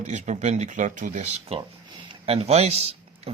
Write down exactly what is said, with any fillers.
is perpendicular to this curve, and vice